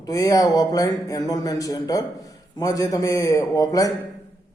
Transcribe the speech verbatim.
તો એ આ offline enrolment સેન્ટરમાં જે તમે ઓફલાઈન